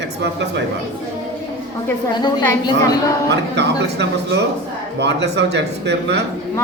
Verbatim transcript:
x bar plus y bar. Okay sir, two times మనకి complex numbers లో modulus of z square నా